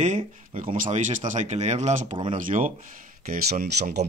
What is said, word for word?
Porque como sabéis, estas hay que leerlas, o por lo menos yo, que son, son